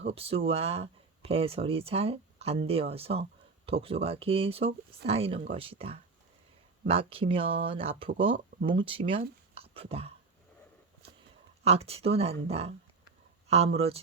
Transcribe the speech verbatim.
흡수와 배설이 잘 안 되어서 독소가 계속 쌓이는 것이다. 막히면 아프고 뭉치면 아프다. 악취도 난다. 아무렇지